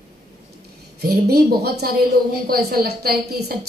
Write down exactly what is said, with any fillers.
फिर भी बहुत सारे लोगों को ऐसा लगता है कि सब